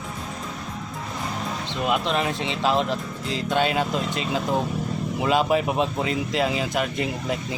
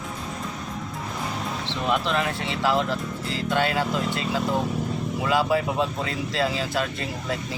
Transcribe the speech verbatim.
So ato na ni siyang itawad at i-try na to, i-check na to. Mulabay babag kuryente ang iyang charging of lightning